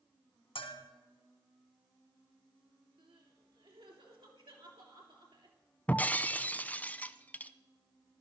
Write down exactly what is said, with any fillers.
(no speech)